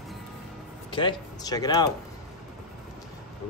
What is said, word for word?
Okay, let's check it out.